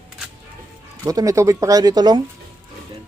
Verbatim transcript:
Buto, may tubig pa kayo dito, Long?